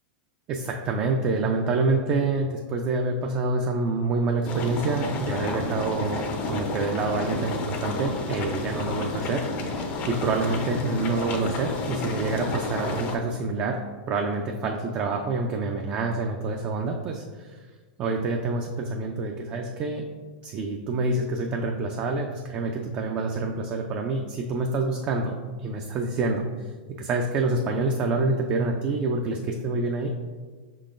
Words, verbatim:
Exactamente, lamentablemente, después de haber pasado esa muy mala experiencia, de haber dejado como que de lado a alguien tan importante, eh, ya no lo he vuelto a hacer y probablemente no lo vuelva a hacer. Y si me llegara a pasar un caso similar, probablemente falte el trabajo y aunque me amenacen o toda esa onda, pues ahorita ya tengo ese pensamiento de que, ¿sabes qué? Si tú me dices que soy tan reemplazable, pues créeme que tú también vas a ser reemplazable para mí. Si tú me estás buscando y me estás diciendo de que, ¿sabes qué? Los españoles te hablaron y te pidieron a ti y porque les caíste muy bien ahí,